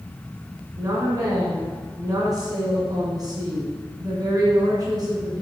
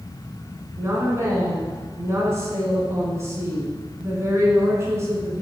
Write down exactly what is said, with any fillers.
Not a man, not a sail upon the sea. The very origins of the